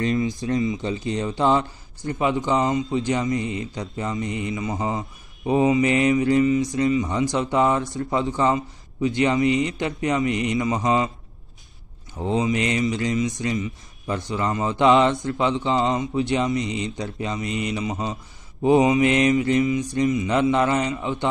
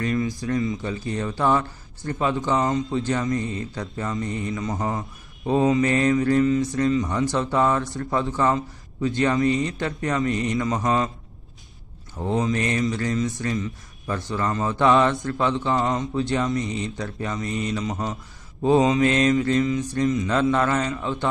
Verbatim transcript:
श्रीं श्रीं कल्की अवतार श्री पादुकां पूजयामि तर्पयामि नमः। ओम ऐं ह्रीं श्रीं हंस अवतार श्री पादुकां पूजयामि तर्पयामि नमः। ओम ऐं ह्रीं श्रीं परशुराम अवतार श्री पादुकां पूजयामि तर्पयामि नमः। ओम ऐं ह्रीं श्रीं नर नारायण अवतार